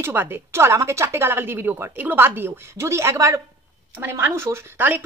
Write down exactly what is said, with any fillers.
কিছু বাদ দে, চল আমাকে চারটে গালাগালি দিয়ে ভিডিও কর, এগুলো বাদ দিয়েও যদি একবার মানে মানুষ হোস তাহলে